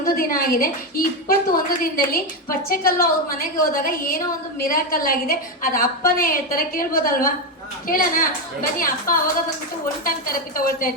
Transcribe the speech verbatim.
ಒಂದು ದಿನ ಆಗಿದೆ. ಈ ಇಪ್ಪತ್ತು ಒಂದು ದಿನದಲ್ಲಿ ಪಚ್ಚೆಕಲ್ಲು ಅವ್ರ ಮನೆಗೆ ಹೋದಾಗ ಏನೋ ಒಂದು ಮಿರಾಕಲ್ ಆಗಿದೆ. ಅದು ಅಪ್ಪನೇ ಹೇಳ್ತಾರೆ, ಕೇಳ್ಬೋದಲ್ವಾ? ಕೇಳೋಣ ಬನ್ನಿ. ಅಪ್ಪ ಅವಾಗ ಬಂದ್ಬಿಟ್ಟು ಒನ್ ಟೈಮ್ ಥೆರಪಿ ತಗೊಳ್ತಾ ಇದ್ದಾರೆ.